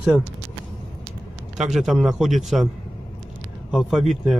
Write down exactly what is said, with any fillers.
Также там находится алфавитная